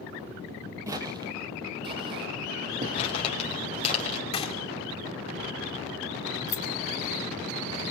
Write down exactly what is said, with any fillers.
(no speech)